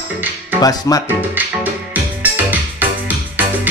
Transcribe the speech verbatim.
basmati.